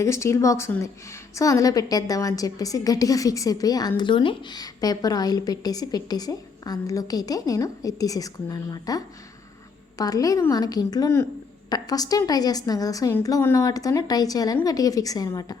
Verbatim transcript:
అలాగే steel box ఉంది, so అందులో పెట్టేద్దాం అని చెప్పేసి గట్టిగా ఫిక్స్ అయిపోయి అందులోనే పేపర్ ఆయిల్ పెట్టేసి పెట్టేసి అందులోకి అయితే నేను ఇది తీసేసుకున్నాను అనమాట. పర్లేదు మనకి ఇంట్లో ఫస్ట్ టైం ట్రై చేస్తున్నాం కదా, సో ఇంట్లో ఉన్న వాటితోనే ట్రై చేయాలని గట్టిగా ఫిక్స్ అయ్యనమాట.